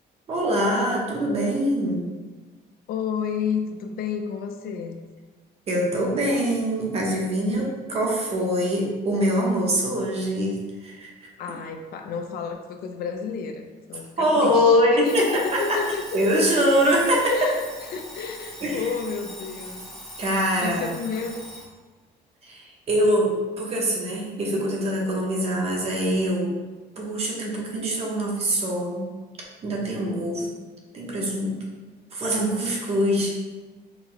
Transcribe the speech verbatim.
Olá, tudo bem? Oi, tudo bem com você? Eu tô bem. Adivinha qual foi o meu almoço hoje? Ai, pa- não fala que foi coisa brasileira, senão eu vou ficar triste. Foi, eu juro. Oh, meu Deus. O que que você Cara, comeu? eu, porque assim, né? Eu fico tentando economizar, mas aí eu, poxa, tem um pouquinho de estrogonofe só. Ainda tem um ovo, tem presunto. Vou fazer um cuscuz.